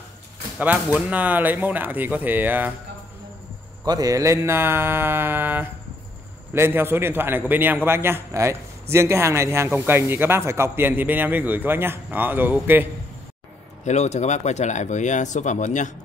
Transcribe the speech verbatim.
Các bác muốn uh, lấy mẫu nào thì có thể uh, có thể lên uh, lên theo số điện thoại này của bên em các bác nhá. Đấy, riêng cái hàng này thì hàng cồng kềnh thì các bác phải cọc tiền thì bên em mới gửi các bác nhá. Đó, rồi ok. Hello, chào các bác quay trở lại với shop Phạm Huấn nhá.